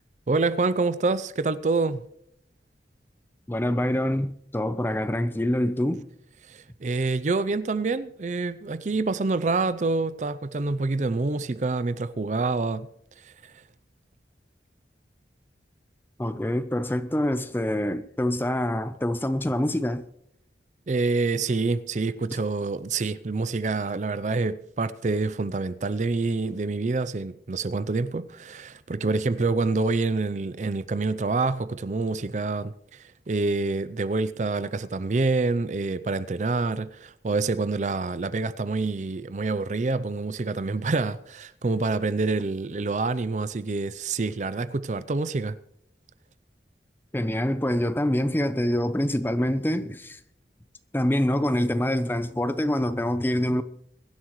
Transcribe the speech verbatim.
Hola Juan, ¿cómo estás? ¿Qué tal todo? Buenas, Byron. Todo por acá tranquilo. ¿Y tú? Eh, yo bien también, eh, aquí pasando el rato, estaba escuchando un poquito de música mientras jugaba. Ok, perfecto. Este, ¿te gusta, te gusta mucho la música? Eh, sí, sí, escucho, sí, música, la verdad es parte fundamental de mi, de mi vida hace no sé cuánto tiempo. Porque, por ejemplo, cuando voy en el, en el camino al trabajo, escucho música, eh, de vuelta a la casa también, eh, para entrenar, o a veces cuando la, la pega está muy, muy aburrida, pongo música también para, como para aprender el, los ánimos, así que sí, la verdad escucho harto música. Genial. Pues yo también, fíjate, yo principalmente también, ¿no? Con el tema del transporte, cuando tengo que ir de un lugar.